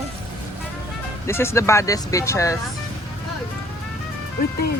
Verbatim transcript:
This is the baddest bitches. Wait,